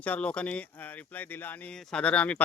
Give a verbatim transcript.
चार लोकांनी रिप्लाय दिला आणि साधारण आम्ही